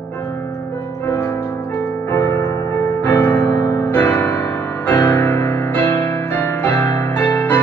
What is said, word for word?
(no speech)